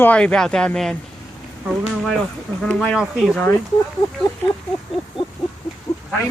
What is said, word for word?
Sorry about that, man. Right, we're gonna light off. We're gonna light off these, all right?